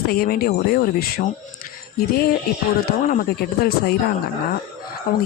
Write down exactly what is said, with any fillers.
செய்ய வேண்டிய ஒரே ஒரு விஷயம், இதே இப்போ ஒருத்தவங்க நமக்கு கெடுதல் செய்கிறாங்கன்னா அவங்க